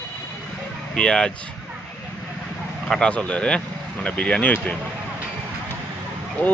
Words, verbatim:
পেঁয়াজ কাটা চলে রে মানে বিরিয়ানি হইতো ও